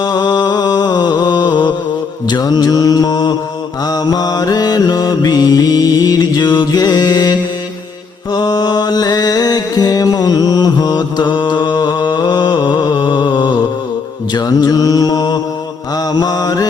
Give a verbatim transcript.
জন্ম আমার নবীর যুগে হলে কেমন হতো, জন্ম আমার